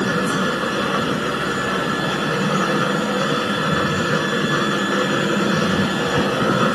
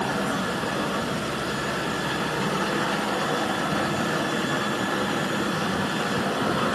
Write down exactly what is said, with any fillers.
(no speech)